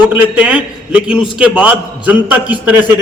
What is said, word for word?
vote लेते हैं, लेकिन उसके बाद जनता किस तरह से